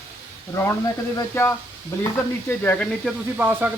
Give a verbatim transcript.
Round neck ਦੇ ਵਿੱਚ ਆ। ਬਲੇਜ਼ਰ ਨੀਚੇ, ਜੈਕਟ ਨੀਚੇ ਤੁਸੀਂ ਪਾ ਸਕਦੇ